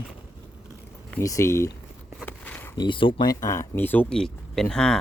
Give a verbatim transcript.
มีสี่มีซุกไหมอ่ามีซุกอีกเป็นห้า